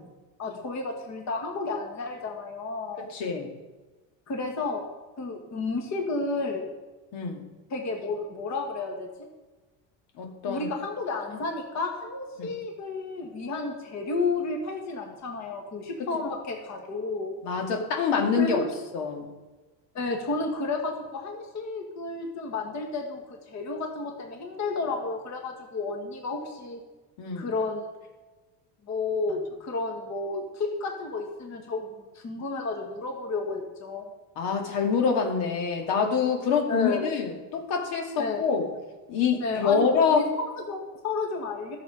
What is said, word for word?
아, 저희가 둘 다 한국에 안 살잖아요. 그치. 그래서 그 음식을 응. 되게 뭐, 뭐라 그래야 되지? 어떤? 우리가 한국에 안 사니까 한식을 응. 위한 재료를 팔진 않잖아요. 그 슈퍼마켓 가도. 맞아, 딱 맞는 게 없어. 네, 저는 그래가지고 한식을 좀 만들 때도 그 재료 같은 것 때문에 힘들더라고요. 그래가지고 언니가 혹시 음. 그런 뭐 맞아. 그런 뭐 팁 같은 거 있으면 저 궁금해가지고 물어보려고 했죠. 아, 잘 물어봤네. 나도 그런 고민을 네. 똑같이 했었고 네. 이 네. 여러 아니, 서로 좀, 서로 좀 알려